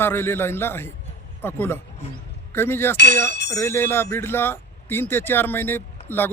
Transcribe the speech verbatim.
Railway लाईनला आहे अकोला. कमी जास्त या रेल्वेला बीडला तीन ते चार महिने लागू